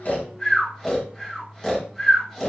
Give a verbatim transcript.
(no speech)